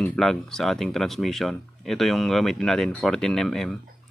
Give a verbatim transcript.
plug sa ating transmission. Ito yung gamitin natin, fourteen millimeter.